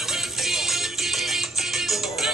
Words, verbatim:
(no speech)